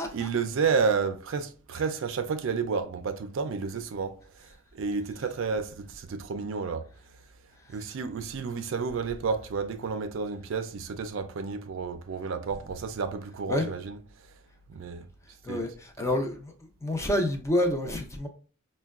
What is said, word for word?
Il le faisait euh, presque, presque à chaque fois qu'il allait boire. Bon, pas tout le temps, mais il le faisait souvent. Et il était très très... C'était, c'était trop mignon, là. Et aussi, aussi il, il savait ouvrir les portes, tu vois. Dès qu'on l'en mettait dans une pièce, il sautait sur la poignée pour, pour ouvrir la porte. Bon, ça, c'est un peu plus courant, ouais. j'imagine. Mais ouais. Alors, le, mon chat, il boit dans, effectivement...